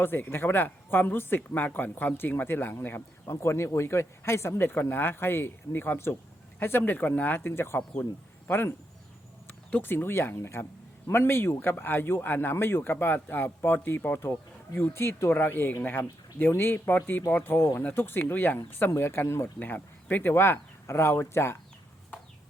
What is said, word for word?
เสกนะครับว่าความรู้สึกมาก่อนความจริงมาที่หลังนะครับบางคนนี่อุ้ยก็ให้สำเร็จก่อนนะให้มีความสุขให้สำเร็จก่อนนะจึงจะขอบคุณเพราะฉะนั้นทุกสิ่งทุกอย่างนะครับมันไม่อยู่กับอายุอานามไม่อยู่กับปอตีปอโทอยู่ที่ตัวเราเองนะครับเดี๋ยวนี้ปอตีปอโทนะทุกสิ่งทุกอย่างเสมอกันหมดนะครับเพียงแต่ว่าเราจะ